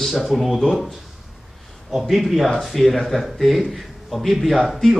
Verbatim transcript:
összefonódott, a Bibliát félretették, a Bibliát tilos